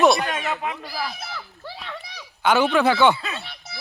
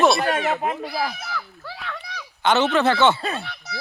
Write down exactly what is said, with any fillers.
আর উপরে ফেকো